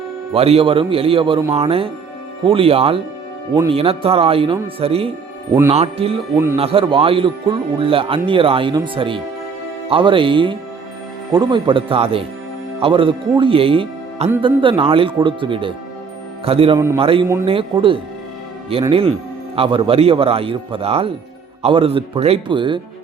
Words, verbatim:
வறியவரும் எளியவருமான கூலியால் உன் இனத்தாராயினும் சரி, உன் நாட்டில் உன் நகர் வாயிலுக்குள் உள்ள அந்நியராயினும் சரி, அவரை கொடுமைப்படுத்தாதே. அவரது கூலியை அந்தந்த நாளில் கொடுத்துவிடு. கதிரவன் மறையும் முன்னே கொடு. ஏனெனில் அவர் வறியவராயிருப்பதால் அவரது பிழைப்பு